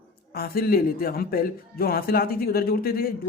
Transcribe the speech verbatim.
हासिल ले लेते, हम पहले जो हासिल आती थी उधर जोड़ते थे,